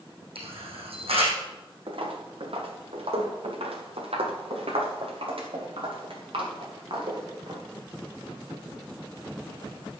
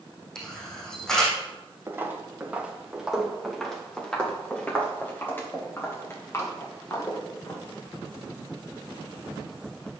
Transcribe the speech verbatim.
(no speech)